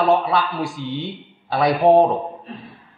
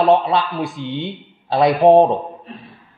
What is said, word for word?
lọ lạ mùi xí à lầy kho đồ